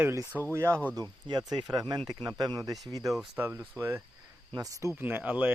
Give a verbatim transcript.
Лісову ягоду. Я цей фрагментик, напевно, десь в відео вставлю своє наступне, але